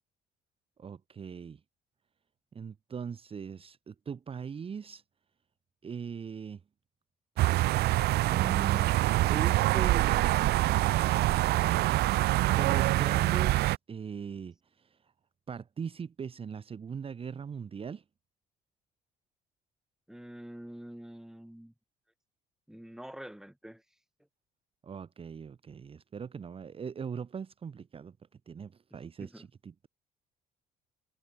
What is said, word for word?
okey. Entonces, tu país, eh, mm, es de de los grandes, eh, partícipes en la Segunda Guerra Mundial. Mm, no realmente. Okey, okey, espero que no me e Europa es complicado porque tiene países chiquititos.